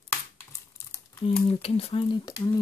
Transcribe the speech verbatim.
and you can find it only